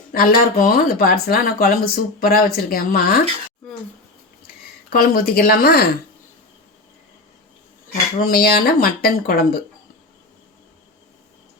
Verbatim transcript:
நல்லாயிருக்கும் இந்த பார்ட்ஸ்லாம். நான் குழம்பு சூப்பராக வச்சுருக்கேன் அம்மா. குழம்பு ஊற்றிக்கலாமா? அருமையான மட்டன் குழம்பு.